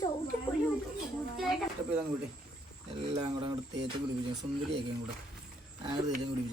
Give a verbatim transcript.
എല്ലാം കൂടെ അങ്ങോട്ട് തേച്ച് കുടിപ്പിച്ചു സുന്ദരിയൊക്കെ കൂടെ ആറ് തേച്ചും കുടിപ്പിച്ചു